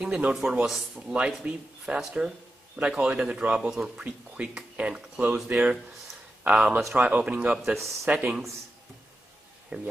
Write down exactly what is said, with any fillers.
I think the Note four was slightly faster, but I call it as a draw. Both were pretty quick and close there. Um, let's try opening up the settings.